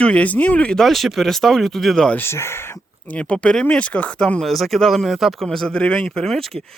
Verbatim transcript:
Цю я знімлю і далі переставлю туди далі. По перемичках, там закидали мене тапками за дерев'яні перемички,